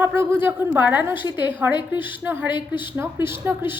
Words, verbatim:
মহাপ্রভু যখন বারাণসীতে হরে কৃষ্ণ হরে কৃষ্ণ কৃষ্ণ কৃষ্ণ